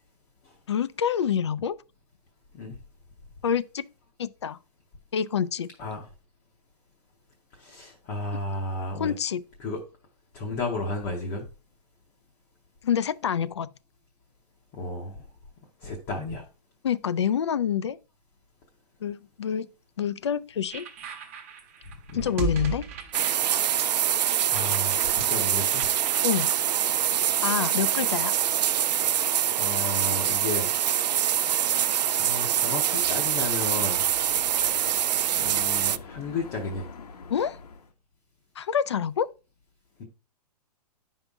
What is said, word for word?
물결무늬라고? 응? 벌집 피자, 베이컨칩, 아, 아, 우리 콘칩. 그거 정답으로 하는 거야 지금? 근데 셋 다 아닐 것 같아. 오, 셋 다 아니야. 그러니까 네모났는데? 물, 물, 물결 표시? 진짜 모르겠는데? 아, 진짜 모르겠어. 응. 아, 몇 글자야? 어, 이게 어, 정확히 따지자면 음, 한 글자긴 해. 응? 한 글자라고?